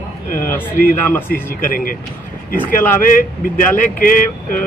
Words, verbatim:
श्री राम आशीष जी करेंगे। इसके अलावा विद्यालय के